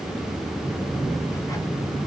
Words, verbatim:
(no speech)